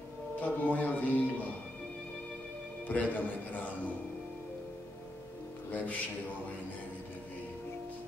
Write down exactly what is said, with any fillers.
Tad moja vila preda me granu, lepše ovaj ne vide vidit.